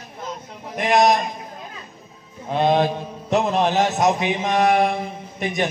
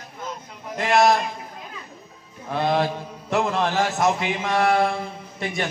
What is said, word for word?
Thế uh, tôi muốn hỏi là sau khi mà tình diễn